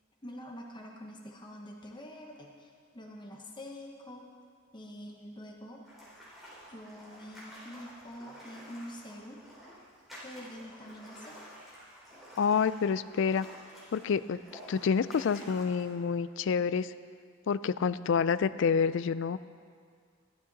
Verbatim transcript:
Me lavo la cara con este jabón de té verde, luego me la seco, y luego yo me aplico un serum que es de vitamina C. Ay, pero espera, porque eh, tú tú tienes cosas muy, muy chéveres, porque cuando tú hablas de té verde, yo no.